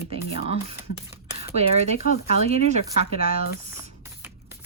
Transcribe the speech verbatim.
thing, y'all. Wait, are they called alligators or crocodiles?